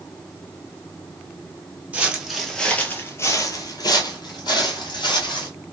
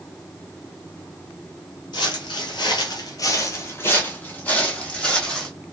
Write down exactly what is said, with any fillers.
(no speech)